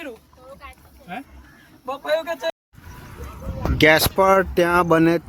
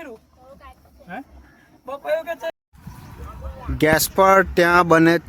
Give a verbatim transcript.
gas પર ત્યાં બને